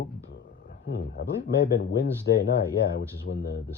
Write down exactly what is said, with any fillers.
hmm, I believe it may have been Wednesday night, yeah, which is when the, the